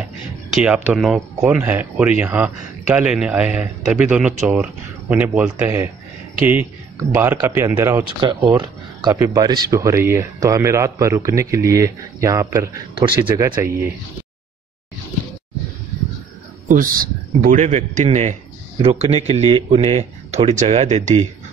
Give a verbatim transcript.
कि आप दोनों कौन हैं और यहाँ क्या लेने आए हैं। तभी दोनों चोर उन्हें बोलते हैं कि बाहर काफ़ी अंधेरा हो चुका है और काफ़ी बारिश भी हो रही है, तो हमें रात पर रुकने के लिए यहाँ पर थोड़ी सी जगह चाहिए। उस बूढ़े व्यक्ति ने रुकने के लिए उन्हें थोड़ी जगह दे दी